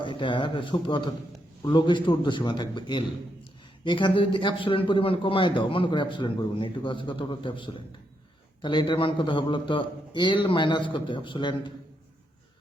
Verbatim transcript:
এটার অর্থাৎ লঘিষ্ঠ ঊর্ধ্বসীমা থাকবে এল। এখান থেকে যদি অ্যাবসোলিউট পরিমাণ কমায় দাও, মনে করো অ্যাবসোলিউট পরিমাণ এইটুকু আছে কত কত অ্যাবসোলিউট, তাহলে এটার মান কত হবে বলতো এল মাইনাস কত অ্যাবসোলিউট